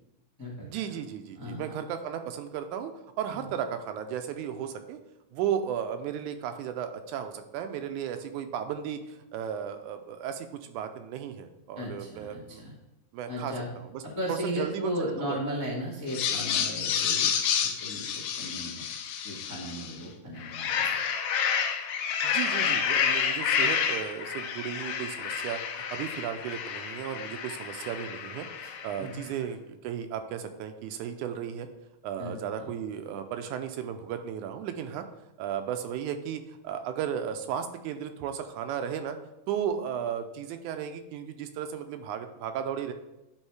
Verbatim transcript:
घर का ही जी, जी, खाना। जी, जी, जी। मैं घर हाँ, का खाना पसंद करता हूँ और हर तरह का खाना जैसे भी हो सके वो अ, मेरे लिए काफ़ी ज़्यादा अच्छा हो सकता है। मेरे लिए ऐसी कोई पाबंदी अ अ, ऐसी कुछ बात नहीं है और अच्छा, मैं अच्छा। मैं खा अच्छा, सकता हूँ। बस आपका थोड़ा-सा सेहत जल्दी बन तो जाए तो वो अच्छा नॉर्मल है। है ना? सेहत नॉर्मल है, ऐसे कुछ कोई रिस्ट्रिक्शन नहीं है, ये खाना नहीं, वो खाना नहीं, ऐसा? जी, जी, जी। म म मुझे सेहत अ, से जुड़ी हुई कोई समस्या अभी फ़िलहाल के लिए तो नहीं है और मुझे कोई समस्या भी नहीं है। अ, हुँ, चीज़ें कहीं आप कह सकते हैं कि सही चल रही है। अ, ज़्यादा अच्छा। कोई अ, परेशानी से मैं भुगत नहीं रहा हूँ। लेकिन हाँ अ, बस वही है कि अ, अगर स्वास्थ्य केंद्रित थोड़ा-सा खाना रहे ना तो अ, चीज़ें क्या रहेगी क्योंकि जिस तरह से मतलब भाग भागा-दौड़ी रह